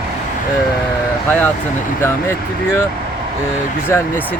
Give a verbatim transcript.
e, hayatını idame ettiriyor. E, güzel nesil